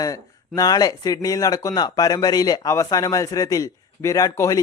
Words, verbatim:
നാളെ സിഡ്നിയിൽ നടക്കുന്ന പരമ്പരയിലെ അവസാന മത്സരത്തിൽ വിരാട് കോഹ്ലി